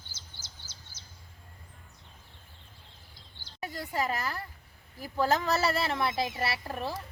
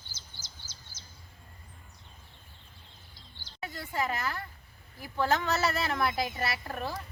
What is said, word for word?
చూసారా, ఈ పొలం వల్లదే అనమాట ఈ ట్రాక్టరు.